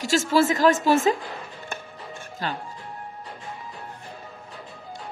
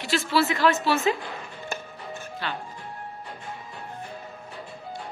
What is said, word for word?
Kishu spoon से खाओ, spoon से। हाँ